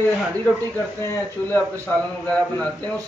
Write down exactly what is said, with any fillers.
हांडी रोटी करते हैं, चूल्हे पे सालन वगैरह बनाते हैं।